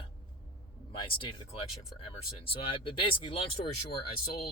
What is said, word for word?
my State of the Collection for Emerson. So I basically, long story short, I sold